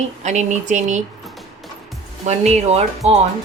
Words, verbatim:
અને નીચેની બંને રોડ ઓન